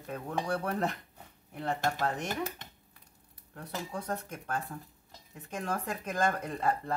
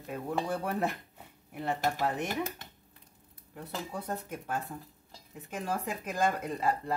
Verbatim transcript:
pegó el huevo en la, en la tapadera, pero son cosas que pasan. Es que no acerqué la, la, la